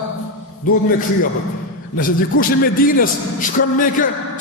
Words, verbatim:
duhet me kthye apo. Nëse dikush i Medinës shkon Mekë,